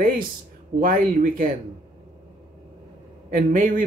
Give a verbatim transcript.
grace while we can. And may we